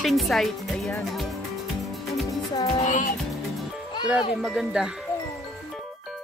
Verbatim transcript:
Camping site. Ayan. Camping site. Grabe, maganda.